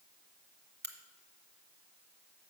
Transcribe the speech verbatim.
(no speech)